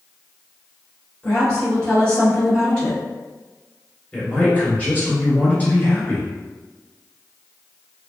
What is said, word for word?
Perhaps he will tell us something about it. It might come just when you want it to be happy.